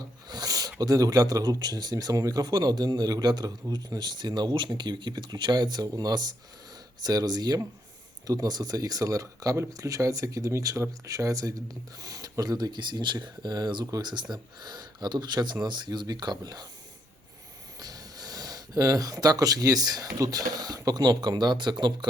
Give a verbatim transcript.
один регулятор гучності самого мікрофона, один регулятор гучності навушників, які підключаються у нас в цей роз'єм. Тут у нас оце ікс ел ар кабель підключається, який до мікшера підключається, і, можливо, до якихось інших е, звукових систем. А тут підключається у нас ю ес бі кабель. Е, також є тут по кнопкам, да, це кнопка